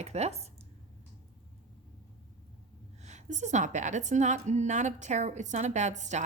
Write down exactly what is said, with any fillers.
like this. This is not bad. It's not not a ter- it's not a bad style.